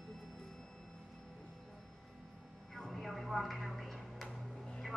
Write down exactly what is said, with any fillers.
You're the only one, Kenobi.